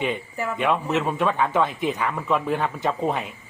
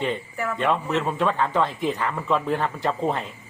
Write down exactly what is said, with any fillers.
เจเดี๋ยวมือผมจะมาถามต่อให้เจถามมันก่อนมือครับมันจับคู่ให้